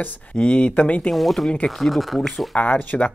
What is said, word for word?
E também tem um outro link aqui do curso A Arte da